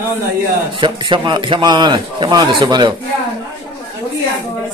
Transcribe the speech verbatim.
Chiama, chiama Ana, chiama a Anderson, Manel.